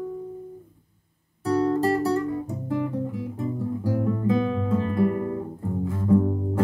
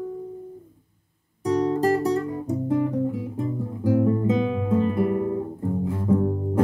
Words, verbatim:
(no speech)